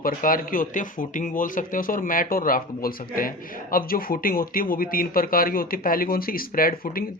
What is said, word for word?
प्रकार की होती है, फुटिंग बोल सकते हैं उसे, और मैट और राफ्ट बोल सकते हैं। अब जो फुटिंग होती है वो भी तीन प्रकार की होती है। पहली कौन सी, स्प्रेड फुटिंग,